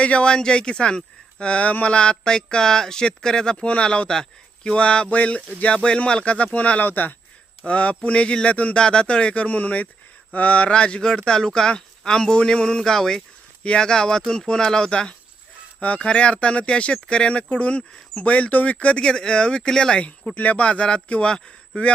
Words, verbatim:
जय जवान जय किसान. मला आत्ता एका शेतकऱ्याचा फोन आला होता किंवा बैल ज्या बैल मालकाचा फोन आला होता. पुणे जिल्ह्यातून दादा तळेकर म्हणून आहेत. राजगड तालुका आंबवणे म्हणून गाव आहे. या गावातून फोन आला होता. खऱ्या अर्थानं त्या शेतकऱ्याकडून बैल तो विकत घे विकलेला आहे कुठल्या बाजारात किंवा